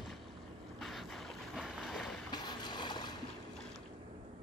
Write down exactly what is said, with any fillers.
(no speech)